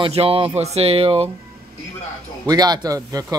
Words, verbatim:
John for sale. We got the the